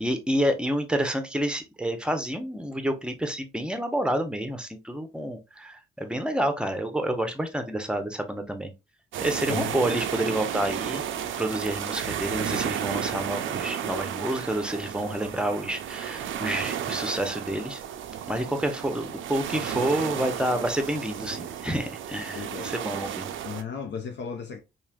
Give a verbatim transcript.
E, e, é- e o interessante é que eles é, faziam um videoclipe assim bem elaborado mesmo, assim, tudo com. É bem legal, cara. Eu, go- eu gosto bastante dessa, dessa banda também. É, seria uma boa eles poderem voltar aí, produzir as músicas deles. Não sei se eles vão lançar novos, novas músicas ou se eles vão relembrar os, os, os sucessos deles. Mas de qualquer for, for o que for, vai, tá, vai ser bem-vindo, sim. Vai ser bom ouvir. Não, você falou dessa